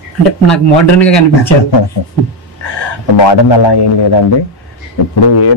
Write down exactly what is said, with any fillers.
అంటే నాకు మోడర్న్ గా కనిపించారు. మోడర్న్ అలా ఏం లేదండి, ఇప్పుడు